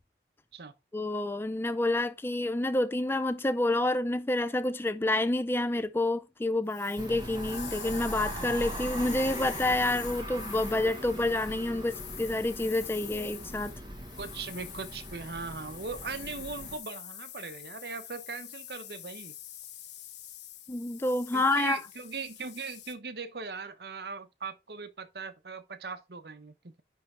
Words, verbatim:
अच्छा। तो उनने बोला कि उनने दो तीन बार मुझसे बोला और उनने फिर ऐसा कुछ रिप्लाई नहीं दिया मेरे को कि वो बढ़ाएंगे कि नहीं, लेकिन मैं बात कर लेती हूँ, मुझे भी पता है यार वो तो बजट तो ऊपर जाना ही है, उनको इतनी सारी चीजें चाहिए एक साथ। कुछ भी कुछ भी, हाँ हाँ, वो आ, नहीं वो उनको बढ़ाना पड़ेगा यार, या फिर कैंसिल कर दे भाई। तो हाँ क्योंकि यार। क्योंकि क्योंकि क्योंकि देखो यार, आ, आ, आपको भी पता है, पचास लोग आएंगे, ठीक है।